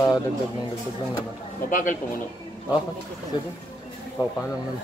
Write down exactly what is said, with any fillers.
Dagdag ng dagdag lang naman. Mabagal po muna. Okay, sige. Paupa lang naman.